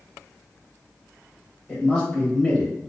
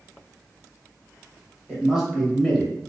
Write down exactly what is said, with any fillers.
It must be admitted